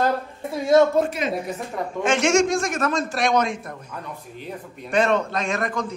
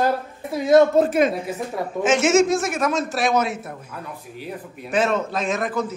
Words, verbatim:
este video porque... ¿De qué se trató? El J D piensa que estamos en tregua ahorita, güey. Ah, no, sí, eso piensa. Pero la guerra continúa.